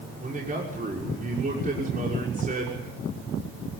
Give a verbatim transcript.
When they got through, he looked at his mother and said,